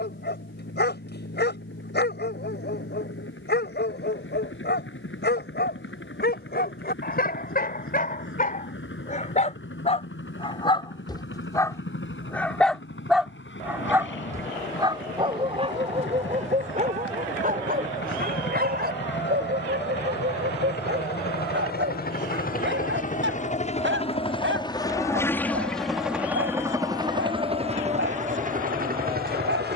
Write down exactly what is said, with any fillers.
(no speech)